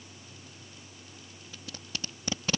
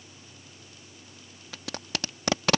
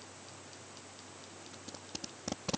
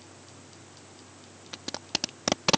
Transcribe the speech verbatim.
(no speech)